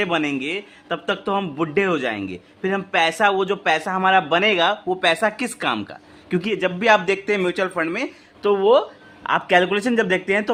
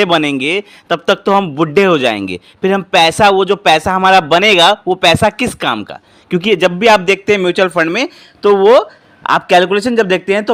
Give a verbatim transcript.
बनेंगे तब तक तो हम बुढ़े हो जाएंगे। फिर हम पैसा, वो जो पैसा हमारा बनेगा वो पैसा किस काम का? क्योंकि जब भी आप देखते हैं म्यूचुअल फंड में तो वो आप कैलकुलेशन जब देखते हैं तो